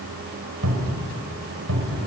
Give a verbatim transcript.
(no speech)